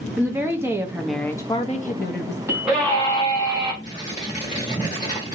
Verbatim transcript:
From the very day of her marriage, Barbank had noted